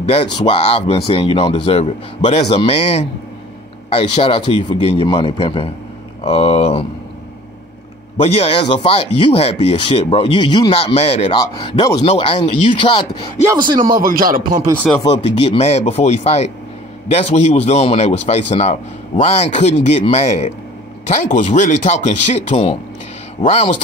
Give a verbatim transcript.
That's why I've been saying you don't deserve it. But as a man, hey, shout out to you for getting your money, pimping. Um, but yeah, as a fight, you happy as shit, bro. You you not mad at all. There was no anger. You tried to, you ever seen a motherfucker try to pump himself up to get mad before he fight? That's what he was doing when they was facing out. Ryan couldn't get mad. Tank was really talking shit to him. Ryan was